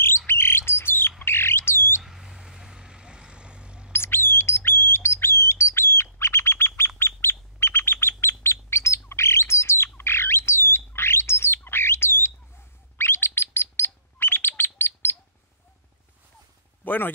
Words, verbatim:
Bueno,